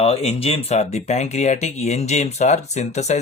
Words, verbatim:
uh, enzymes are, the pancreatic enzymes are synthesized